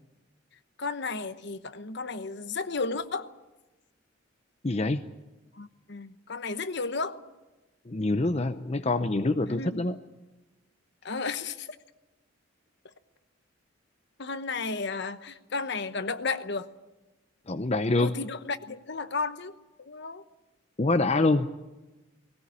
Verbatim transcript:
Con này thì con con này rất nhiều nước. Gì vậy? Ừ, con này rất nhiều nước. Nhiều nước hả? Mấy con mà nhiều nước là tôi thích lắm á. Ờ. Con này con này còn động đậy được. Động đậy được? Ừ, thì động đậy thì rất là con chứ, đúng không? Quá đã luôn.